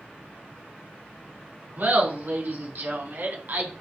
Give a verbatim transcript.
Well, ladies and gentlemen, I